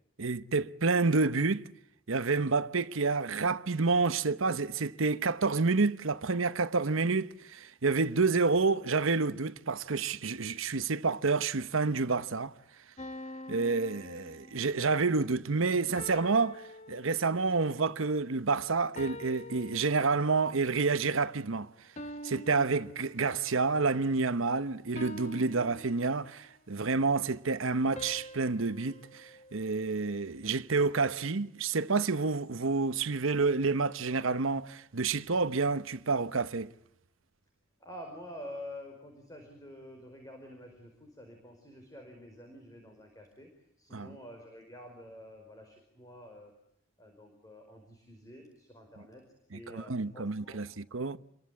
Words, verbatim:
Il était plein de buts. Il y avait Mbappé qui a rapidement, je sais pas, c'était quatorze minutes, la première quatorze minutes. Il y avait deux zéro. J'avais le doute parce que je, je- je suis supporter, je suis fan du Barça. Euh, j'ai- J'avais le doute. Mais sincèrement, récemment, on voit que le Barça, il- il- il- généralement, il réagit rapidement. C'était avec Garcia, Lamine Yamal et le doublé de Rafinha. Vraiment, c'était un match plein de buts. Et J'étais au café. Je sais pas si vous, vous suivez le- les matchs généralement de chez toi ou bien tu pars au café. Ah, moi, euh, quand il s'agit de, de regarder le match de foot, ça dépend. Si je suis avec mes amis, je vais dans un café. Ah, Sinon, euh, je regarde euh, voilà, chez moi euh, euh, donc, euh, en diffusé sur Internet. et Et, euh, comme, comme un franchement, classico.